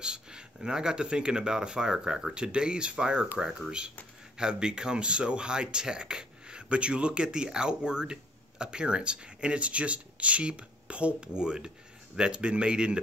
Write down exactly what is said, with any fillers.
And I got to thinking about a firecracker. Today's firecrackers have become so high tech, but you look at the outward appearance and it's just cheap pulp wood that's been made into